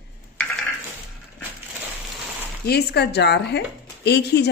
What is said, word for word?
ये इसका जार है, एक ही जार